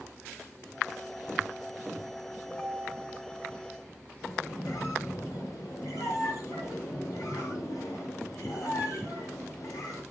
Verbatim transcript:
(no speech)